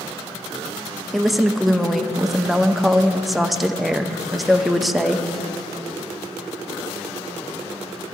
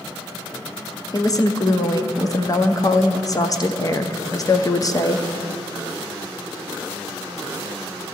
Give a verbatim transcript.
He listened gloomily, with a melancholy and exhausted air, as though he would say,